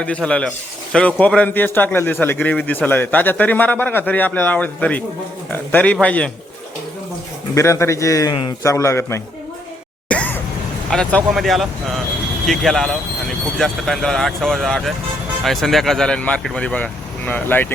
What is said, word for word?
दिसायला आलं सगळं खोबऱ्याने तेच टाकलेलं दिसायला ग्रेव्ही दिसायला आले ताज्या तरी मारा बरं का तरी आपल्याला आवडते तरी तरी पाहिजे बिर्याणी तरीची चांगू लागत नाही. आता चौकामध्ये आलो केक घ्यायला आलो आणि खूप जास्त टाइम झाला आठ सव्वा आठ आणि संध्याकाळ झाला मार्केटमध्ये बघा लाईटिंग